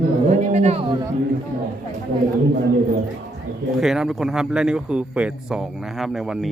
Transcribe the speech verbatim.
โอเคนะครับทุกคนครับและนี่ก็คือเฟสสองนะครับในวันนี้